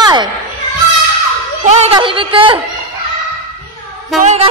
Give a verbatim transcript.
Hei kasih pikir. Hei kasih